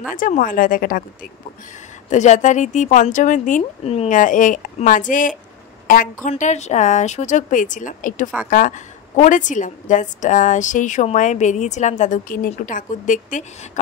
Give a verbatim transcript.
না যে মহালয়া থেকে ঠাকুর দেখব। তো যথারীতি পঞ্চমীর দিন মাঝে এক ঘন্টার সুযোগ পেয়েছিলাম, একটু ফাঁকা করেছিলাম, জাস্ট সেই সময়ে বেরিয়েছিলাম দাদুকে নিয়ে একটু ঠাকুর দেখতে।